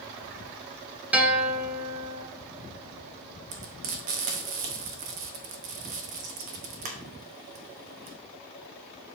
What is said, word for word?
(no speech)